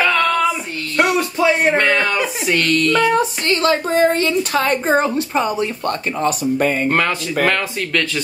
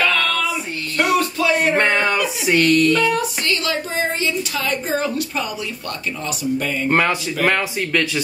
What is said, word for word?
Mousy. Who's playing her? Mousy. Mousy, librarian type girl who's probably a fucking awesome bang. Mousy, bang. Mousy bitches.